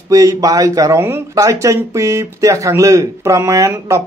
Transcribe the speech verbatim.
ปีใบกระร้องได้เจนปีเตียขังลือประมาณดับ